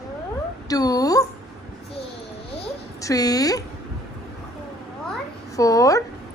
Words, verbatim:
two, three, four,